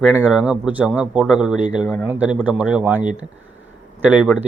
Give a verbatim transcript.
வேணுங்கிறவங்க பிடிச்சவங்க ஃபோட்டோக்கள் வீடியோக்கள் வேணும்னாலும் தனிப்பட்ட முறையில் வாங்கிட்டு தெளிவுபடுத்தி